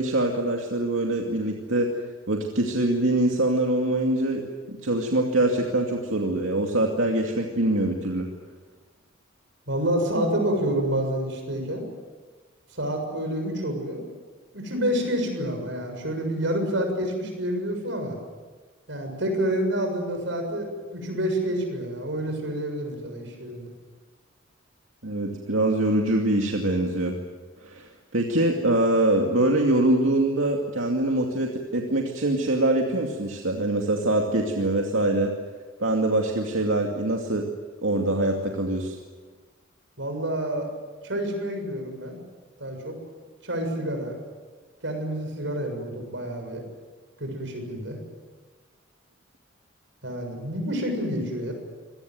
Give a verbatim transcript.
İş arkadaşları böyle birlikte vakit geçirebildiğin insanlar olmayınca çalışmak gerçekten çok zor oluyor ya. O saatler geçmek bilmiyor bir türlü. Vallahi saate bakıyorum bazen işteyken. Saat böyle üç oluyor. üçü beş geçmiyor ama yani. Şöyle bir yarım saat geçmiş diyebiliyorsun ama yani tekrar eline aldığında saati üçü beş geçmiyor ya. Öyle söyleyebilirim sana iş yerinde. Evet, biraz yorucu bir işe benziyor. Peki böyle yorulduğunda kendini motive etmek için bir şeyler yapıyor musun işte? Hani mesela saat geçmiyor vesaire. Ben de başka bir şeyler, nasıl orada hayatta kalıyorsun? Vallahi çay içmeye gidiyorum ben daha çok. Çay, sigara. Kendimizi sigaraya vurduk bayağı bir kötü bir şekilde. Yani bu, bu şekilde geçiyor ya.